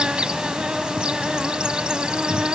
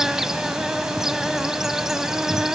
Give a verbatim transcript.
(no speech)